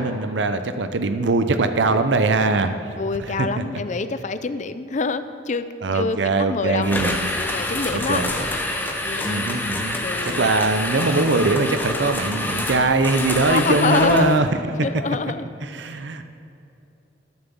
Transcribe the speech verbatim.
nên đâm ra là chắc là cái điểm vui chắc là cao lắm đây ha. Vui cao lắm, em nghĩ chắc phải chín điểm. Chưa chưa Ok, có ok mười đâu, nha. mà chín điểm Ok. đó. Ừm hứm, ừm. Chắc là nếu mà muốn mười điểm thì chắc phải có bạn bạn trai hay gì đó đi chung nữa.